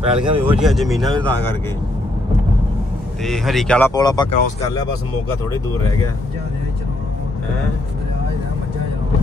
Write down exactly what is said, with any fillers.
ਪੈਲੀਆਂ ਵੀ ਉਹ ਜਿਹੀਆਂ ਜ਼ਮੀਨਾਂ ਵੀ ਤਾਂ ਕਰਕੇ। ਤੇ ਹਰੀਕੇ ਵਾਲਾ ਪੁਲ ਆਪਾਂ ਕ੍ਰੋਸ ਕਰ ਲਿਆ, ਬਸ ਮੋਗਾ ਥੋੜੀ ਦੂਰ ਰਹਿ ਗਿਆ।